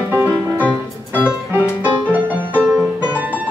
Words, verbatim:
(no speech)